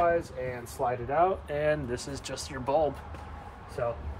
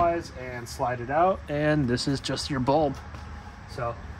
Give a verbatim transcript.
and slide it out, and this is just your bulb. So